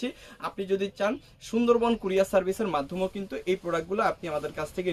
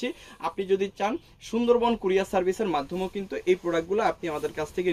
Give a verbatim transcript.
আপনি যদি চান সুন্দরবন কুরিয়ার সার্ভিসের মাধ্যমেও কিন্তু এই প্রোডাক্টগুলো আপনি আমাদের কাছ থেকে